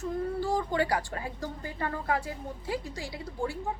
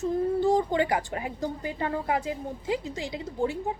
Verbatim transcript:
সুন্দর করে কাজ করা, একদম পেটানো কাজের মধ্যে, কিন্তু এটা কিন্তু বোরিং ওয়ার্ক